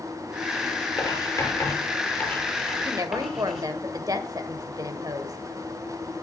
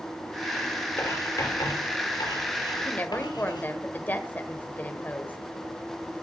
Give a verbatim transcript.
He never informed them that the death sentence had been imposed.